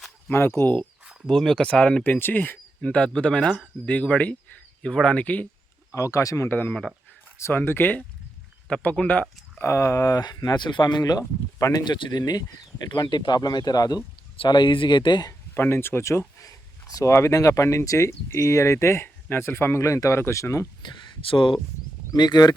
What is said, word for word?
మనకు భూమి యొక్క సారాన్ని పెంచి ఇంత అద్భుతమైన దిగుబడి ఇవ్వడానికి అవకాశం ఉంటుందన్నమాట. సో అందుకే తప్పకుండా న్యాచురల్ ఫార్మింగ్లో పండించవచ్చు. దీన్ని ఎటువంటి ప్రాబ్లం అయితే రాదు, చాలా ఈజీగా అయితే పండించుకోవచ్చు. సో ఆ విధంగా పండించి ఈ ఇయర్ అయితే న్యాచురల్ ఫార్మింగ్లో ఇంతవరకు వచ్చినాను. సో మీకు ఎవరికి